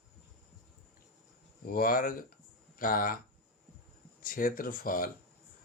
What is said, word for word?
वर्ग का क्षेत्रफल